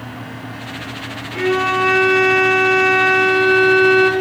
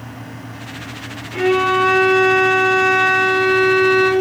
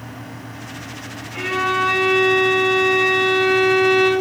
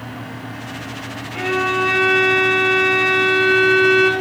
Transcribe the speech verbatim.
(no speech)